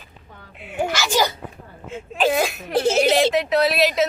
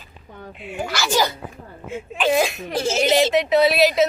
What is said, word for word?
ఇక్కడైతే toll gate